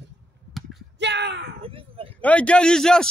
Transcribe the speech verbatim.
Regarde, il